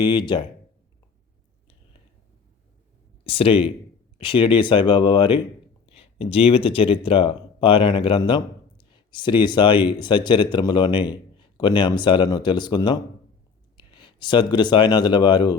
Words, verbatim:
జై. శ్రీ షిరిడి సాయిబాబా వారి జీవిత చరిత్ర పారాయణ గ్రంథం శ్రీ సాయి సచ్చరిత్రములోని కొన్ని అంశాలను తెలుసుకుందాం. సద్గురు సాయినాథుల వారు